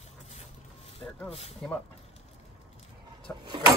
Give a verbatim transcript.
There it goes. It came up.